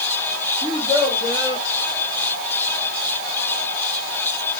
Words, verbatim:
You go, girl.